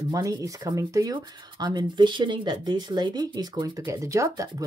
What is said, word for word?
money is coming to you. I'm envisioning that this lady is going to get the job that will